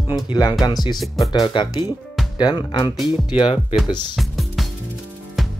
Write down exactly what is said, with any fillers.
menghilangkan sisik pada kaki dan anti diabetes.